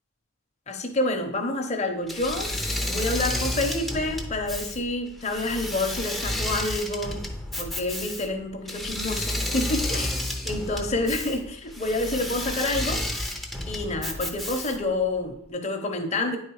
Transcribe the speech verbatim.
Así que bueno, vamos a hacer algo. Yo voy a hablar con Felipe para ver si sabes algo, si le saco algo, porque él, viste, él es un poquito chismoso. Entonces, voy a ver si le puedo sacar algo. Y nada, cualquier cosa yo, yo te voy comentando.